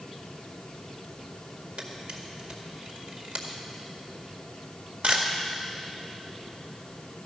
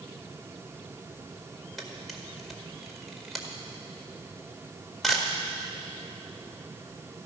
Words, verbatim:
(no speech)